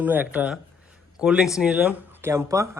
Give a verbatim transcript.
একটা cold drinks নিয়ে এলাম ক্যাম্পা